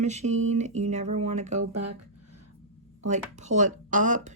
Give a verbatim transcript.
machine, you never want to go back, like pull it up.